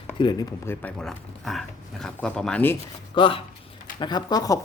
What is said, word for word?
ที่เหลือนี้ผมเคยไปหมดแล้วอ่ะนะครับก็ประมาณนี้ก็นะครับก็ขอบ